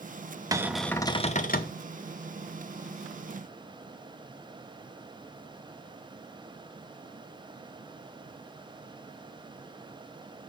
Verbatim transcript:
(no speech)